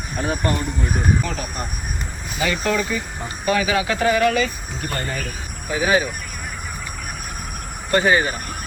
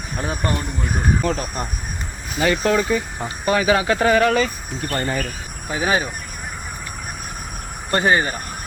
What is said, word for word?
അതപ്പോൾ അങ്ങോട്ട് പോയിട്ട് അങ്ങോട്ടോ ആ എന്നാൽ ഇപ്പോൾ ഇവിടേക്ക് ഇപ്പോൾ വാങ്ങി തരാം. നമുക്ക് എത്ര തരാനുള്ളത്? എനിക്ക് പതിനായിരം. പതിനായിരമോ? ഇപ്പോൾ ശരി തരാം.